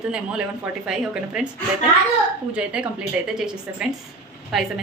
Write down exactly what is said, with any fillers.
అవుతుందేమో eleven forty five ఓకేనా friends. అయితే పూజ అయితే కంప్లీట్ అయితే చేసేస్తా ఫ్రెండ్స్. పాయసం